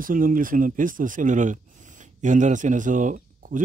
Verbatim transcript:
를 넘길 수 있는 베스트셀러를 연달아 써내서